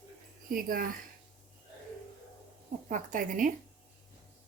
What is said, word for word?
ಈಗ ಉಪ್ಪು ಹಾಕ್ತಾಯಿದ್ದೀನಿ.